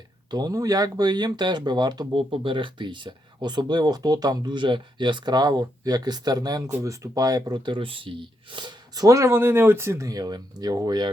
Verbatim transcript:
то ну, якби їм теж би варто було поберегтися. Особливо, хто там дуже яскраво, як і Стерненко, виступає проти Росії. Схоже, вони не оцінили його як